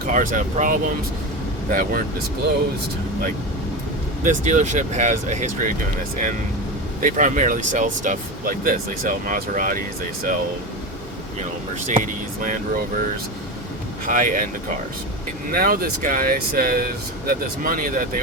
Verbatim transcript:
cars have problems that weren't disclosed. Like, this dealership has a history of doing this, and they primarily sell stuff like this. They sell Maseratis, they sell, you know, Mercedes, Land Rovers, high-end cars. Now this guy says that this money that they